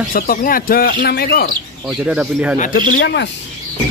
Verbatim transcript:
Stoknya ada enam ekor. Oh, jadi ada pilihan ya? Ada pilihan, Mas.